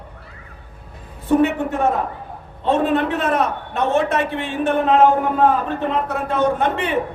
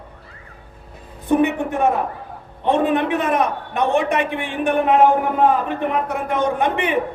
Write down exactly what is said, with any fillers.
ಸುಮ್ಮನೆ ಕುಂತಿದಾರ, ಅವ್ರನ್ನ ನಂಬಿದಾರ. ನಾವು ಓಟ್ ಹಾಕಿವಿ, ಹಿಂದೆಲ್ಲ ನಾಳೆ ಅವ್ರು ನಮ್ಮ ಅಭಿವೃದ್ಧಿ ಮಾಡ್ತಾರಂತೆ ಅವ್ರು ನಂಬಿ